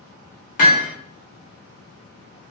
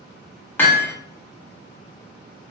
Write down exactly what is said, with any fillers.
(no speech)